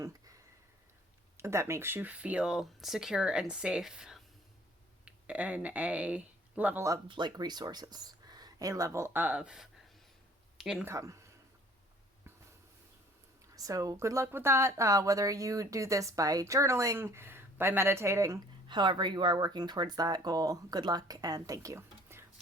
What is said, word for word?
that makes you feel secure and safe in a level of like resources, a level of income. So good luck with that, uh, whether you do this by journaling, by meditating, however you are working towards that goal. Good luck and thank you.